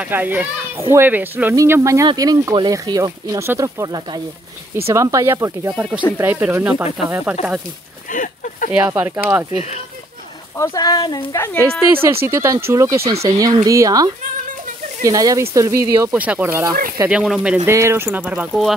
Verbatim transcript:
La calle. Jueves, los niños mañana tienen colegio y nosotros por la calle. Y se van para allá porque yo aparco siempre ahí, pero no he aparcado, he aparcado aquí. He aparcado aquí. Os han engañado. Este es el sitio tan chulo que os enseñé un día. Quien haya visto el vídeo pues se acordará que habían unos merenderos, unas barbacoas.